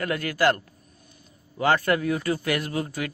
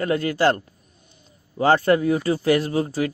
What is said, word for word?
Hello Jital. WhatsApp, YouTube, Facebook, Twitter.